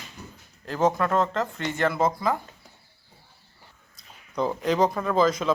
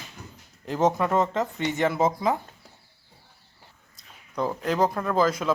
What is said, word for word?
এই বকনাটাও একটা ফ্রিজিয়ান বকনা। তো এই বকনাটার বয়স হলো